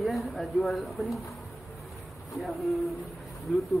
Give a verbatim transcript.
Ya, jual apa ni? Yang Bluetooth